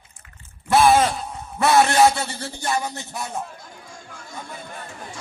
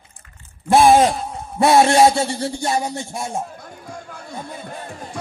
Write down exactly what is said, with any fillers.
मैं मैं रियासत की जिंदगी आवन नहीं छाला